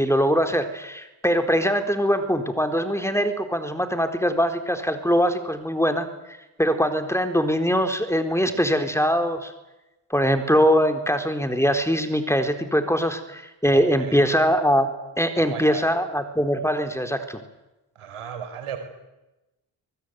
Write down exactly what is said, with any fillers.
y lo logro hacer. Pero precisamente es muy buen punto. Cuando es muy genérico, cuando son matemáticas básicas, cálculo básico es muy buena, pero cuando entra en dominios eh, muy especializados, por ejemplo, en caso de ingeniería sísmica, ese tipo de cosas, eh, empieza, a, eh, empieza a tener falencia, exacto. Ah, vale.